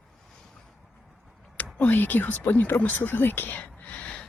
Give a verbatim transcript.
Ой, який Господній промисел великий.